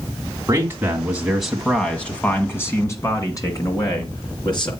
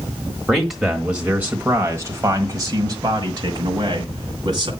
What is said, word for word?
Great then was their surprise to find Cassim's body taken away, with such